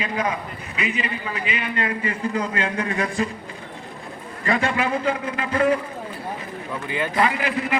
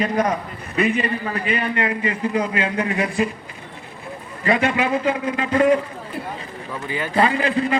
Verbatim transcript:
BJP మనకి ఏ అన్యాయం చేస్తుందో మీ అందరికీ తెలుసు. గత ప్రభుత్వాలు ఉన్నప్పుడు కాంగ్రెస్ ఉన్న